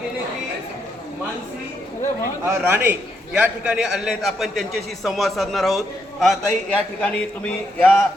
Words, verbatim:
राणे या ठिकाणी आले आहेत. आपण त्यांच्याशी संवाद साधणार आहोत. ताई, या ठिकाणी तुम्ही या